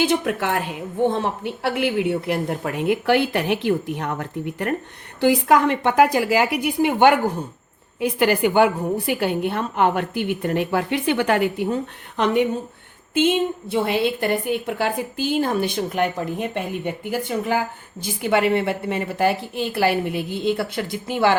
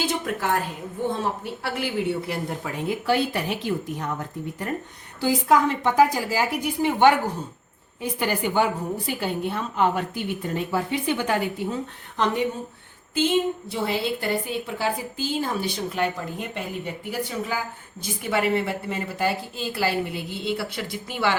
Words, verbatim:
ये जो प्रकार है वो हम अपनी अगली वीडियो के अंदर पढ़ेंगे। कई तरह की होती है आवर्ती वितरण। तो इसका हमें पता चल गया कि जिसमें वर्ग हों, इस तरह से वर्ग हों, उसे कहेंगे हम आवर्ती वितरण। एक बार फिर से बता देती हूँ, हमने तीन जो है एक तरह से एक प्रकार से तीन हमने श्रृंखलाएं पढ़ी हैं। पहली व्यक्तिगत श्रृंखला, जिसके बारे में मैंने बताया कि एक लाइन मिलेगी, एक अक्षर जितनी बार